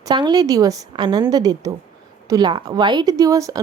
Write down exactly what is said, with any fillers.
चांगले दिवस आनंद देतो. तुला वाईट दिवस